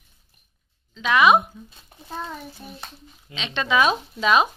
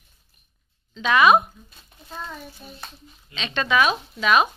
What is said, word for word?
দাও একটা দাও দাও